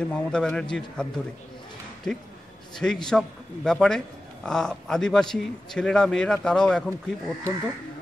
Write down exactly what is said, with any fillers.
মমতা ব্যানার্জির হাত ধরে, ঠিক সেই সব ব্যাপারে আদিবাসী ছেলেরা মেয়েরা তারাও এখন খুব অত্যন্ত